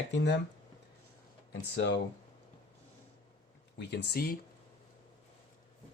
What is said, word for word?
connecting them. And so we can see